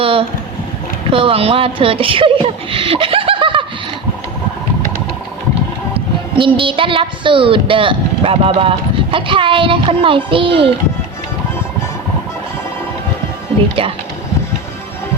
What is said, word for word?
เธอเธอหวังว่าเธอจะช่วยยินดีต้อนรับสู่เดอะบาบาบาทักทายนะคนใหม่สิดีจ้ะ